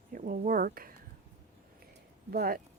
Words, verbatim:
it will work. But